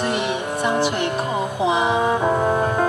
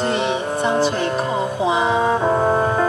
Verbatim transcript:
水走找靠岸。